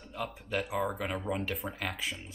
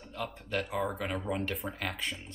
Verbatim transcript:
up that are going to run different actions.